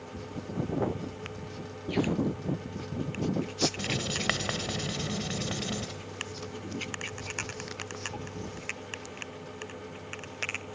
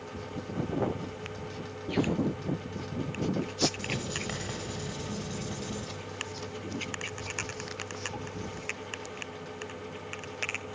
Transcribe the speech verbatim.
(no speech)